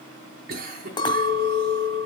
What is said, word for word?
(no speech)